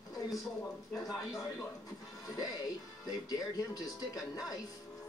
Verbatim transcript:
Today, they've dared him to stick a knife